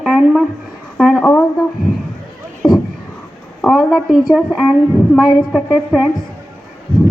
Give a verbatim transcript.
and my and all the all the teachers and my respected friends.